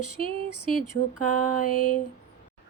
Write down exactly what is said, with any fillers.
शीश झुकाए।